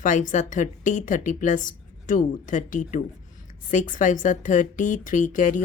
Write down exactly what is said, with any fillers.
five is thirty, thirty plus two, thirty-two. six fives are thirty, three carry